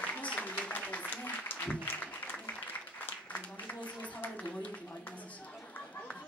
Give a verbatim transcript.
もしよかったですね。丸坊主を触ると森行きもありますし。